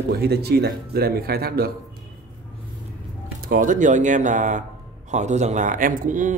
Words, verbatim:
của Hitachi này, dưới này mình khai thác được. Có rất nhiều anh em là hỏi tôi rằng là em cũng